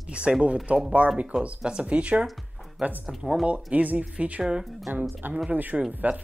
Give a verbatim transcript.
disable the top bar because that's a feature. That's a normal, easy feature, and I'm not really sure if that